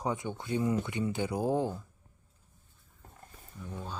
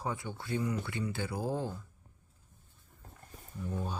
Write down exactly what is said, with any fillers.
가죠. 그림은 그림대로. 우와.